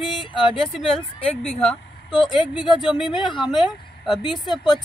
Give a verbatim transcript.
decibels एक बीघा, तो एक बीघा जमीन में हमें बीस से पच्चीस